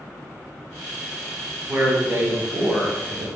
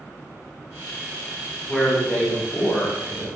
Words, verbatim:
Where the day before,